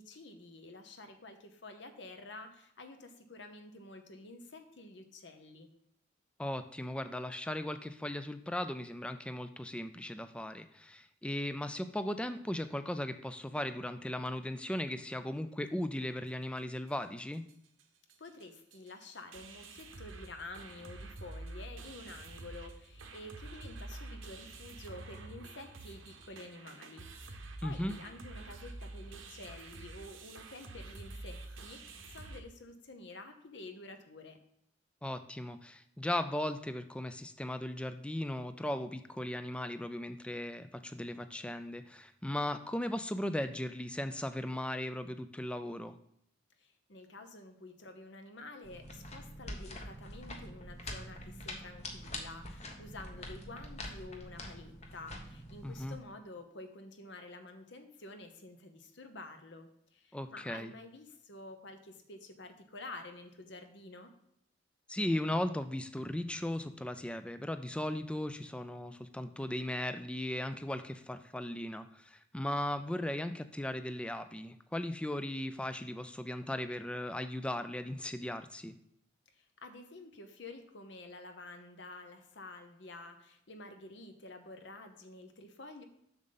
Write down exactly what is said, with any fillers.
Di lasciare qualche foglia a terra aiuta sicuramente molto gli insetti e gli uccelli. Ottimo, guarda, lasciare qualche foglia sul prato mi sembra anche molto semplice da fare. E- ma se ho poco tempo, c'è qualcosa che posso fare durante la manutenzione che sia comunque utile per gli animali selvatici? Potresti lasciare un mucchietto di rami o di foglie in un angolo e che diventa subito rifugio per gli insetti e i piccoli animali. Poi Mhm. anche una casetta per gli uccelli o un hotel per gli insetti sono delle soluzioni rapide e durature. Ottimo. Già a volte, per come è sistemato il giardino, trovo piccoli animali proprio mentre faccio delle faccende. Ma come posso proteggerli senza fermare proprio tutto il lavoro? Nel caso in cui trovi un animale, spostalo delicatamente in una zona che sia tranquilla, usando dei guanti o una paletta. In questo Mhm. modo puoi continuare la manutenzione senza disturbarlo. Ma Ok. hai mai visto qualche specie particolare nel tuo giardino? Sì, una volta ho visto un riccio sotto la siepe, però di solito ci sono soltanto dei merli e anche qualche farfallina. Ma vorrei anche attirare delle api. Quali fiori facili posso piantare per eh, aiutarle ad insediarsi? Ad esempio fiori come la lavanda, la salvia, le margherite, la borragine, il trifoglio